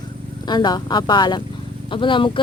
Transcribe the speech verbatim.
കണ്ടോ ആ പാലം. അപ്പോൾ നമുക്ക്